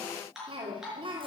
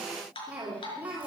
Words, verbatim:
No, no.